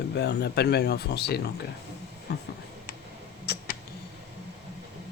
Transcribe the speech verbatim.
Ben, on n'a pas de mail enfoncé, donc... Euh...